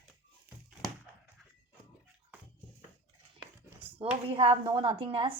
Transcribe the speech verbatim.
So we have no nothingness.